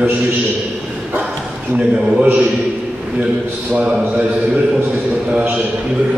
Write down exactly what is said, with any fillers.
Još više u njega uloži, jer stvaramo zaista i vrhunske sportaše i vrhunske